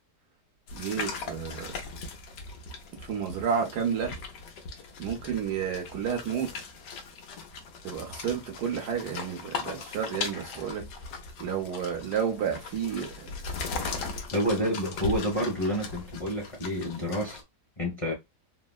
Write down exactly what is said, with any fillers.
دي في مزرعة كاملة ممكن كلها تموت، تبقى خسرت كل حاجة يعني. بقى الشر يعني، بس بقولك لو لو بقى في هو ده هو ده برضه اللي انا كنت بقول لك عليه، الدراسه. انت